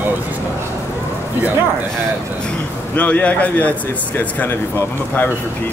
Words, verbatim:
Oh, is this not? You got the hat. No, yeah, I gotta be. It's, it's it's kind of evolved. I'm a pirate for peace.